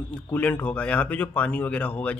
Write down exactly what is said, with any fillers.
coolant होगा, यहाँ पे जो पानी वगैरह होगा